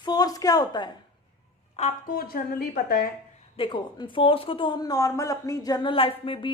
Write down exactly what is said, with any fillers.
Force क्या होता है आपको जनरली पता है। देखो फोर्स को तो हम नॉर्मल अपनी जनरल लाइफ में भी